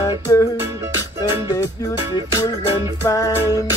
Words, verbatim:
I turned and they're beautiful and fine.